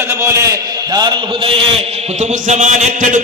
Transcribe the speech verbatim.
അതുപോലെ ദാറുൽ ഹുദയെ ഖുതുബുസ്സമാൻ ഏറ്റെടുത്തു.